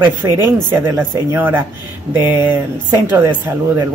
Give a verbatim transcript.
preferencia de la señora del Centro de Salud del